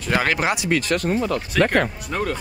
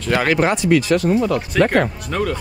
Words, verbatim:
Ja, reparatiebeats, hè, zo noemen we dat. Zeker, lekker. Dat is nodig.